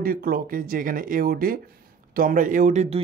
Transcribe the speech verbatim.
D ক্লকে যেখানে AOD, তো আমরা এওডি দুই